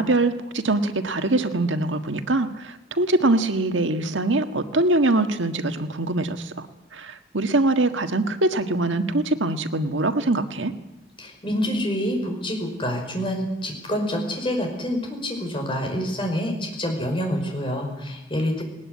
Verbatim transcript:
별 복지 정책이 다르게 적용되는 걸 보니까 통지 방식이 내 일상에 어떤 영향을 주는지가 좀 궁금해졌어. 우리 생활에 가장 크게 작용하는 통지 방식은 뭐라고 생각해? 민주주의, 복지국가, 중앙 집권적 체제 같은 통치 구조가 일상에 직접 영향을 줘요. 예를